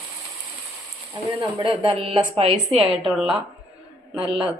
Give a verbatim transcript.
അങ്ങനെ നമ്മുടെ നല്ല സ്പൈസി ആയിട്ടുള്ള നല്ല